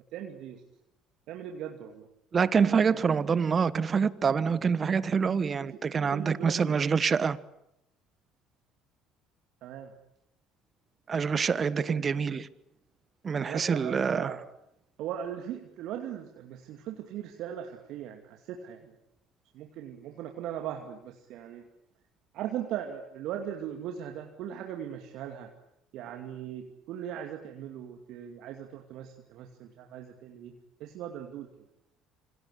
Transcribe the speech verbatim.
تعمل ديش تعمل ايه بجد والله؟ لا، كان في حاجات في رمضان، اه كان في حاجات تعبانة أوي، كان في حاجات حلوة أوي. يعني انت كان عندك مثلا أشغال شقة. تمام. أشغال شقة ده كان جميل من حيث ال اشغال شقه هو اللي في الواد ال- بس مشكلته فيه رساله خفيه يعني حسيتها يعني. ممكن ممكن اكون انا بهبط بس يعني. عارف انت الواد اللي جوزها ده كل حاجه بيمشيها لها. يعني كل اللي هي عايزاه تعمله ت- عايزه تروح تمثل تمثل مش عارف عايزه تعمل ايه تحس ان هو دلدول كده.